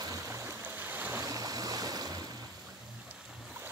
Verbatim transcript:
(no speech)